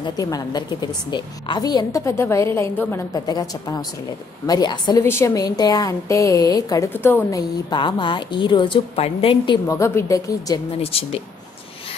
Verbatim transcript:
సంగతి మనందరికీ తెలిసిందే. అవి ఎంత పెద్ద వైరల్ అయిందో మనం పెద్దగా చెప్పనవసరం లేదు. మరి అసలు విషయం ఏంటయా అంటే కడుపుతో ఉన్న ఈ భామ ఈ రోజు పండంటి మగ బిడ్డకి జన్మనిచ్చింది.